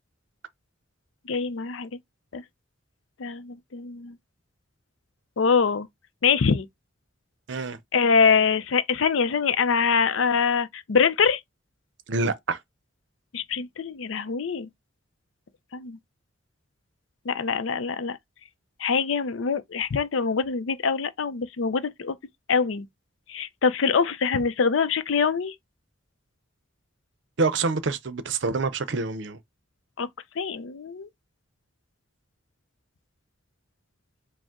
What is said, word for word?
جاي معاها حاجات بس استخدمها. واو ماشي. مم. آه ث- ثانية ثانية أنا آه برينتر. لا. مش برينتر يا لهوي. استنى. لا لا لا لا لا حاجة مو احتمال تبقى موجودة في البيت أو لأ، أو بس موجودة في الأوفيس قوي. طب في الأوفيس احنا بنستخدمها بشكل يومي. في أقسام بتست- بتستخدمها بشكل يومي أهو. أقسام.